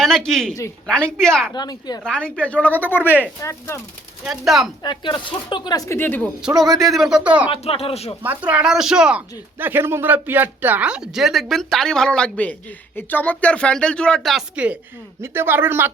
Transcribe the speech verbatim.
নাকি running pair running pair running pair জোড়া কত পড়বে একদম একদম একেবারে ছোট করে আজকে দিয়ে দিব ছোট করে দিয়ে দিবেন কত মাত্র আঠারোশো মাত্র আঠারোশো দেখেন বন্ধুরা পেয়ারটা যে দেখবেন তারই ভালো লাগবে এই চমৎকার ফ্যান্ডেল জোড়াটা আজকে নিতে পারবেন